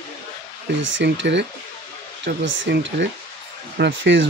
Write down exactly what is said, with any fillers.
এই যে সিম ট্রে, এটা হলো সিম ট্রে। আমরা ফেসবুক